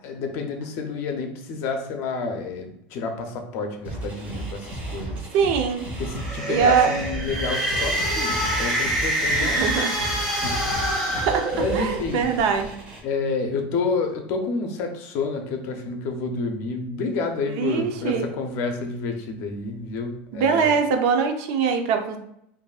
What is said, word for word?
É, dependendo, você não ia nem precisar, sei lá, é, tirar passaporte, gastar dinheiro com essas coisas. Sim. Porque se te pegasse legal, só que verdade. É, eu, tô, eu tô com um certo sono aqui, eu tô achando que eu vou dormir. Obrigado aí por, por essa conversa divertida aí, viu? É, Beleza, boa noitinha aí pra você.